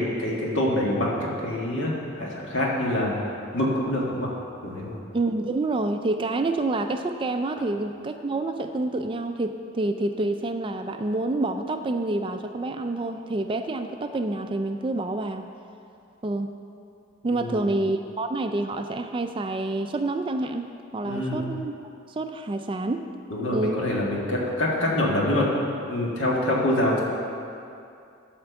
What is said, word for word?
cái cái tôm đấy bằng các cái hải sản khác như là mực cũng được đúng không? Kiểu đấy không? Ừ, đúng rồi, thì cái nói chung là cái sốt kem á thì cách nấu nó sẽ tương tự nhau, thì thì thì tùy xem là bạn muốn bỏ cái topping gì vào cho các bé ăn thôi, thì bé thích ăn cái topping nào thì mình cứ bỏ vào. Ừ. Nhưng mà thường thì Ừm, món này thì họ sẽ hay xài sốt nấm chẳng hạn, hoặc là sốt ừm, sốt hải sản. đúng rồi, mình có Ừ. thể là mình cắt cắt cắt nhỏ nấm luôn. Ừm, theo theo cô giáo